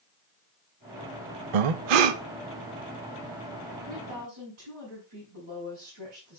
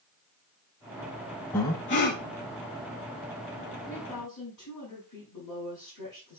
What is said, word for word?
Huh? three thousand two hundred feet below us stretched the